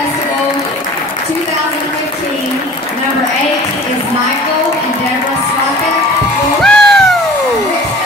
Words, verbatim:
Festival twenty fifteen. Number eight is Michael and Deborah Slockett.